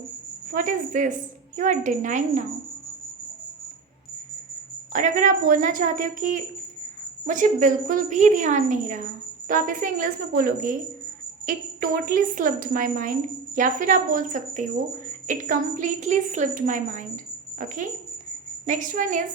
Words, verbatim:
What is this? You are denying now. और अगर आप बोलना चाहते हो कि मुझे बिल्कुल भी ध्यान नहीं रहा, तो आप इसे इंग्लिश में बोलोगे it totally slipped my mind, या फिर आप बोल सकते हो it completely slipped my mind. Okay, next one is